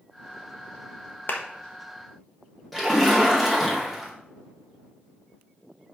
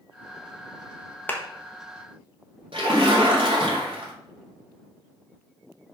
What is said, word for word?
(no speech)